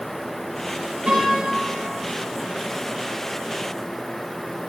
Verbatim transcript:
(no speech)